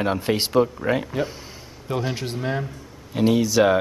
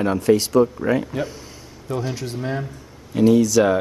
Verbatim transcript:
on Facebook, right? Yep. Bill Hinch is the man. And he's uh,